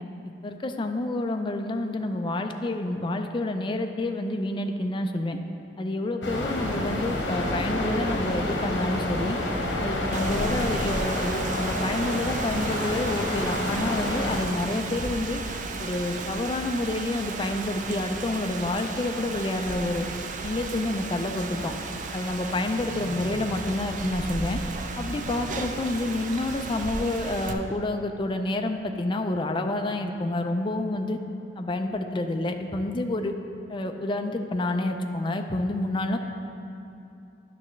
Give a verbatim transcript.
இப்ப இருக்க சமூக ஊடகங்கள் தான் வந்து நம்ம வாழ்க்கைய வாழ்க்கையோட நேரத்தையே வந்து வீணடிக்குன்னு தான் சொல்வேன். அது எவ்வளோக்கு எவ்வளோ நம்ம வந்து ப பயனுள்ளதா நம்ம இது பண்ணாலும் சரி, அதுக்கு நம்மளோட எ நம்ம பயனுள்ளதா பயன்படுத்துவதே ஓகே தான். ஆனா வந்து அது நெறைய பேர் வந்து ஒரு தவறான முறையிலயும் அது பயன்படுத்தி அடுத்தவங்களோட வாழ்க்கையில கூட விளையாடுற ஒரு நிலைக்கு வந்து நம்ம தள்ளப்பட்டுட்டோம். அது நம்ம பயன்படுத்துற முறையில மட்டும் தான் இருக்குன்னு நான் சொல்வேன். அப்படி பார்க்குறப்ப வந்து என்னோட சமூக அ ஊடகத்தோட நேரம் பார்த்தீங்கன்னா, ஒரு அளவா தான் இருக்குங்க. ரொம்பவும் வந்து நான் பயன்படுத்துறது இல்ல. இப்ப வந்து ஒரு அ உதாரணத்துக்கு இப்ப நானே வச்சுக்கோங்க. இப்ப வந்து முன்னாடிலாம்